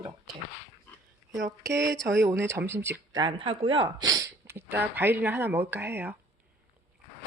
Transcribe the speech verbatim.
이렇게 이렇게 저희 오늘 점심 식단 하고요. 이따 과일이나 하나 먹을까 해요.